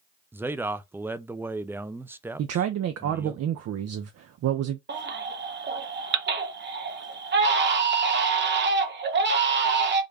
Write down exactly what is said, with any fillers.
Zadok led the way down the steps. He tried to make audible inquiries of what was it.